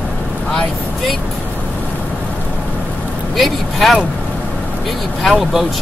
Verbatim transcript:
I think maybe paddle, maybe paddle boats